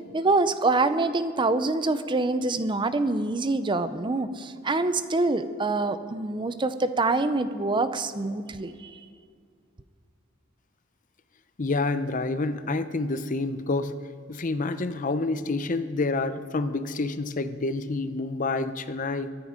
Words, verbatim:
Because coordinating thousands of trains is not an easy job, no, and still, uh, most of the time it works smoothly. Yeah, Indra, even I think the same because if you imagine how many stations there are from big stations like Delhi, Mumbai, Chennai,